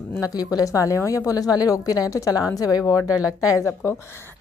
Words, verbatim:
नकली पुलिस वाले हों या पुलिस वाले रोक भी रहे हैं तो चालान से भाई बहुत डर लगता है सबको।